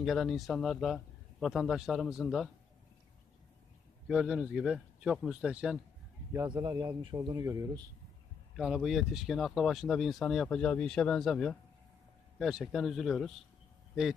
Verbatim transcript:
Gelen insanlar da, vatandaşlarımızın da gördüğünüz gibi çok müstehcen yazılar yazmış olduğunu görüyoruz. Yani bu yetişkin, aklı başında bir insanın yapacağı bir işe benzemiyor. Gerçekten üzülüyoruz. Eğitim